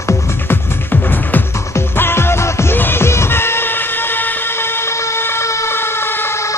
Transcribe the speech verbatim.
(no speech)